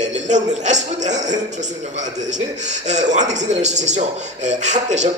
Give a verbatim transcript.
للون الاسود ها بس انه بعد شيء. وعندك زيد الاسوسياسيون حتى